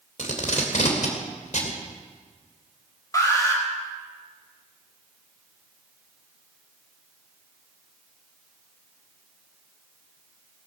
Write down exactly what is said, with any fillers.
(no speech)